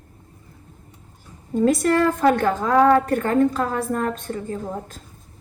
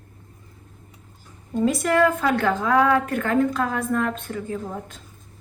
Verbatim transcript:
немесе фольгаға, пергамент қағазына пісіруге болады.